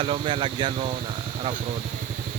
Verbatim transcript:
Lome Alagyan mo na rough road.